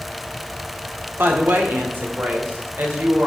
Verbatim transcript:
By the way, Anne, said Grace, as you are